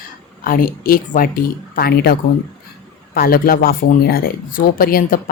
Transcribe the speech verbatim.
आणि एक वाटी पाणी टाकून पालकला वाफवून घेणार आहे. जोपर्यंत